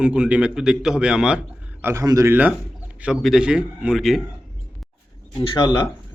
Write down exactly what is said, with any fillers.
কোন কোন ডিম একটু দেখতে হবে আমার। আলহামদুলিল্লাহ সব বিদেশি মুরগি ইনশাআল্লাহ।